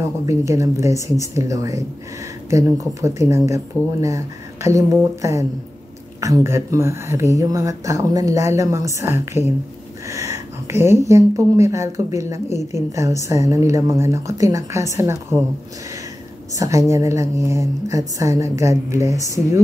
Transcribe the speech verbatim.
Ako binigyan ng blessings ni Lord. Ganun ko po tinanggap po na kalimutan hanggat maaari yung mga taong nanlalamang sa akin. Okay? Yan pong Meralco bill ng eighteen thousand na nilamangan ako. Tinakasan ako. Sa kanya na lang yan. At sana God bless you.